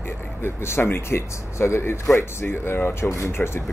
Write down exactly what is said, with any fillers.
there's so many kids, so that it's great to see that there are children interested.